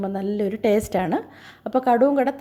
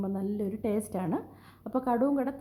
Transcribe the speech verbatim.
നല്ലൊരു ടേസ്റ്റാണ്. അപ്പോൾ കടുവും കട